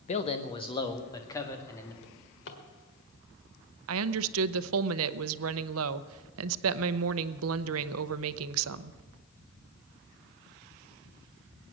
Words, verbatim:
Building was low but covered and empty. I understood the fulminate was running low and spent my morning blundering over making some.